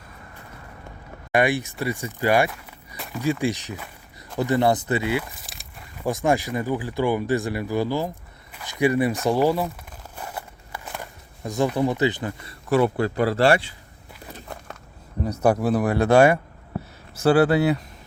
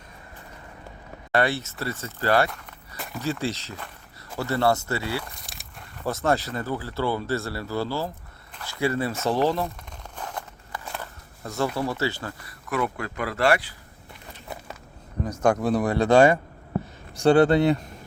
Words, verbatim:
АХ тридцять п'ять, дві тисячі одинадцятий рік, оснащений двохлітровим дизельним двигуном, шкіряним салоном, з автоматичною коробкою передач. Ось так він виглядає всередині.